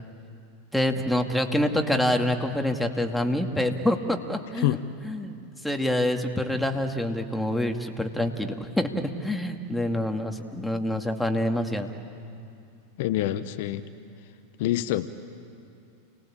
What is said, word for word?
TED, no creo que me tocará dar una conferencia TED a mí, pero sería de súper relajación, de cómo vivir súper tranquilo, de no, no, se- no, no se afane demasiado. Genial, sí. Listo.